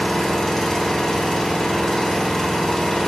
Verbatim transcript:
(no speech)